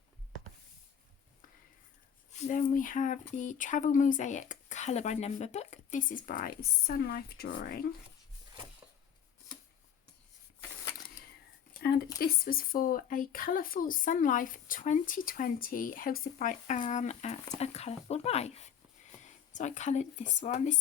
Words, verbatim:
Then we have the Travel Mosaic Colour by Number book. This is by Sun Life Drawing. And this was for a colourful Sun Life twenty twenty hosted by Anne at A Colourful Life. So I coloured this one. This